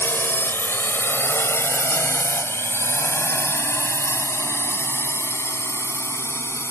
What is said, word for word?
(no speech)